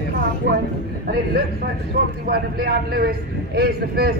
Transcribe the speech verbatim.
Halfway, and it looks like the Swansea one of Leon Lewis is the first.